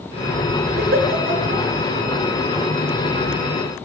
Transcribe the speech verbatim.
(no speech)